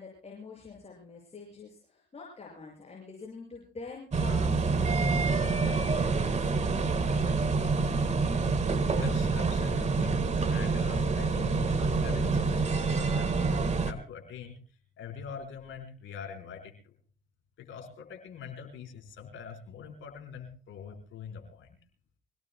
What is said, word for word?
that emotions are messages, not commands, and listening to them. Yes, absolutely. And uh, I think emotional intelligence is not a standard we have to attain every argument we are invited to. Because protecting mental peace is sometimes more important than pro- proving a point.